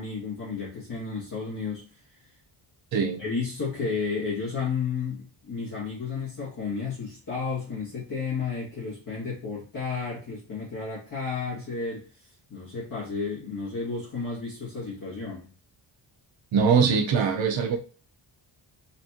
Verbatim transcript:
amigo, un familiar que esté en Estados Unidos, Sí, he visto que ellos han, mis amigos han estado como muy asustados con este tema de que los pueden deportar, que los pueden meter a la cárcel. No sé, parce, no sé vos cómo has visto esta situación. no, sí, claro, es algo